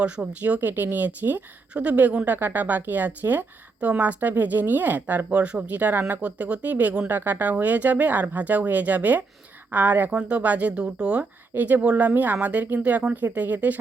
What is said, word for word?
সবজিও কেটে নিয়েছি, শুধু বেগুনটা কাটা বাকি আছে। তো মাছটা ভেজে নিয়ে তারপর সবজিটা রান্না করতে করতেই বেগুনটা কাটা হয়ে যাবে আর ভাজাও হয়ে যাবে। আর এখন তো বাজে দুটো। এই যে বললামই আমাদের কিন্তু এখন খেতে খেতে